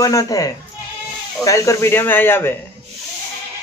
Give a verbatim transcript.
बनते हैं कल कर वीडियो में आ जावे।